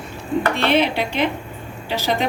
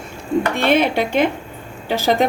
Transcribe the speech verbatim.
দিয়ে এটাকে এটার সাথে